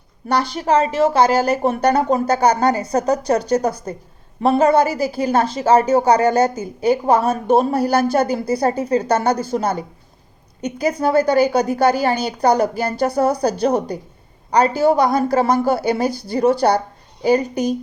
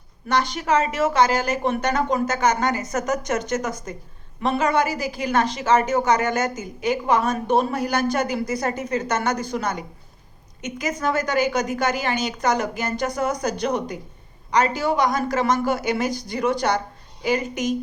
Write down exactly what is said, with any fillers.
Nashik RTO कार्यालय कोणत्या ना कोणत्या कारणाने सतत चर्चेत असते। मंगळवारी देखील नाशिक आरटीओ कार्यालयातील एक वाहन दोन महिलांच्या दिमतीसाठी फिरताना दिसून आले। इतकेच नव्हे तर एक अधिकारी आणि एक चालक यांच्यासह सज्ज होते। आरटीओ वाहन क्रमांक एम एच झिरो चार एल टी